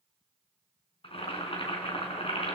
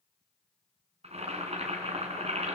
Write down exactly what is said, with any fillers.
(no speech)